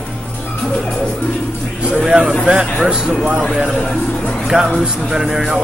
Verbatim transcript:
So we have a vet versus a wild animal. Got loose in the veterinarian.